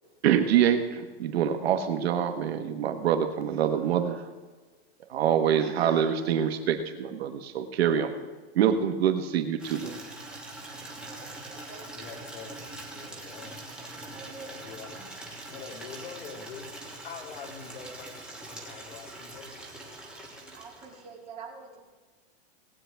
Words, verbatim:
G A, you're doing an awesome job, man. You're my brother from another mother. I always highly esteem and respect you, my brother. So carry on. Milton, good to see you too.